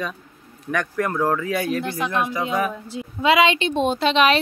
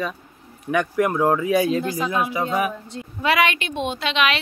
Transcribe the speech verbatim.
नेक पे एम्ब्रॉयडरी है, ये भी लिनन स्टफ है। वैरायटी बहुत है गाइस।